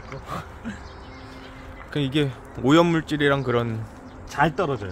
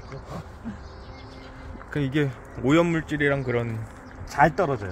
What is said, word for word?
그러니까 이게 오염물질이랑 그런 잘 떨어져요.